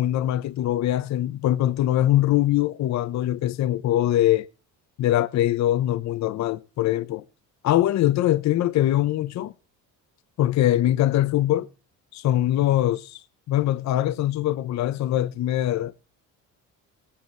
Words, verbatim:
muy normal que tú lo veas en, por ejemplo, tú no ves un rubio jugando, yo qué sé, un juego de, de la Play dos, no es muy normal, por ejemplo. Ah, bueno, y otros streamers que veo mucho, porque a mí me encanta el fútbol, son los, bueno, ahora que son súper populares, son los streamers